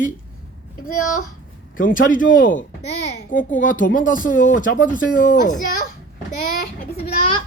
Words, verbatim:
여보세요. 경찰이죠? 네. 꼬꼬가 도망갔어요. 잡아주세요. 아시죠? 네, 알겠습니다.